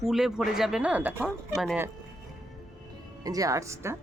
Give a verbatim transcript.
ফুলে ভরে যাবে না, দেখো মানে যে আর্টসটা